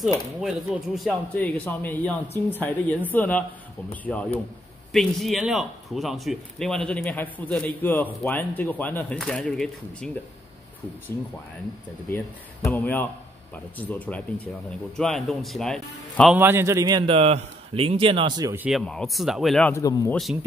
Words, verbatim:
色，我们为了做出像这个上面一样精彩的颜色呢，我们需要用丙烯颜料涂上去。另外呢，这里面还附赠了一个环，这个环呢，很显然就是给土星的土星环在这边。那么我们要把它制作出来，并且让它能够转动起来。好，我们发现这里面的零件呢是有一些毛刺的，为了让这个模型